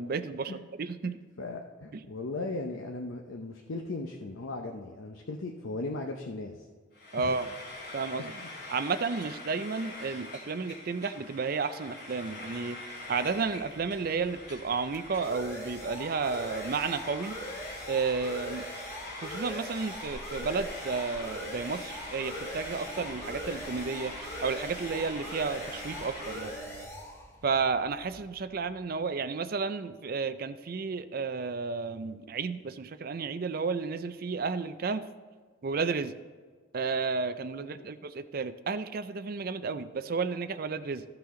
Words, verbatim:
بقيه البشر تقريبا. ف والله يعني انا م- مشكلتي مش في ان هو عجبني، انا مشكلتي فهو ليه ما عجبش الناس. اه فاهم قصدي. عامة مش دايما الأفلام اللي بتنجح بتبقى هي أحسن أفلام يعني. عادة الأفلام اللي هي اللي بتبقى عميقة أو بيبقى ليها معنى قوي، آه، خصوصا مثلا في في بلد آه، زي مصر، هي بتتجه أكتر للحاجات الكوميدية أو الحاجات اللي هي اللي فيها تشويق أكتر يعني. فانا حاسس بشكل عام ان هو يعني مثلا آه، كان في آه، عيد بس مش فاكر انهي عيد، اللي هو اللي نزل فيه اهل الكهف وولاد رزق. آه كان ولاد رزق الجزء الثالث. اهل الكهف ده فيلم جامد قوي، بس هو اللي نجح ولاد رزق.